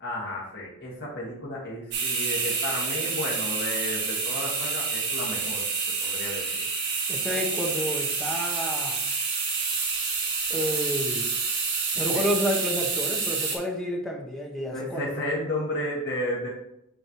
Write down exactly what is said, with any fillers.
Ah, sí, esa película es, eh, para mí, bueno, de, de toda la saga, es la mejor, se podría decir. Ese es cuando está. Eh, no recuerdo los, los actores, pero sé cuál es directamente. Ya, ya sé cuál Ese es es. el nombre de, de